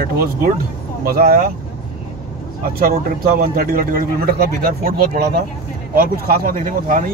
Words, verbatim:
It was good, मज़ा आया, अच्छा रोड ट्रिप था। वन थर्टी थर्टी किलोमीटर का। बिहार फोर्ट बहुत बड़ा था और कुछ खास वहाँ देखने को था नहीं।